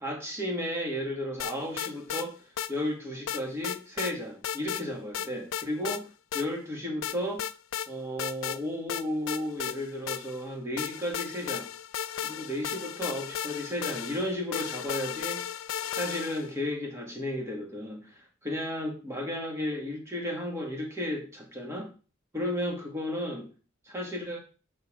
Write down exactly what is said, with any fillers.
아침에 예를 들어서 아홉 시부터 열두 시까지 세 잔 이렇게 잡아야 돼. 그리고 열두 시부터 어, 오후 예를 들어서 한 네 시까지 세 잔, 그리고 네 시부터 아홉 시까지 세 잔 이런 식으로 잡아야지 사실은 계획이 다 진행이 되거든. 그냥 막연하게 일주일에 한 번 이렇게 잡잖아? 그러면 그거는 사실은